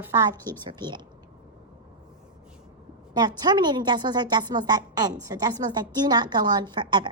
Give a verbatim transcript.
five keeps repeating. Now, terminating decimals are decimals that end, so decimals that do not go on forever.